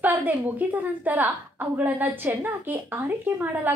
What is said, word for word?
ಸ್ಪರ್ಧೆ ಮುಗಿದ ನಂತರ ಅವುಗಳನ್ನು ಚೆನ್ನಾಗಿ ಆರೈಕೆ ಮಾಡಲಾಗುತ್ತದೆ.